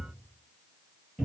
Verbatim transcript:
(no speech)